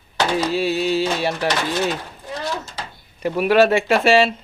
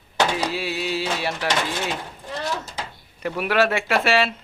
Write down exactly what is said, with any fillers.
এই এই এই এই আনতে আসি এই। তো বন্ধুরা দেখতেছেন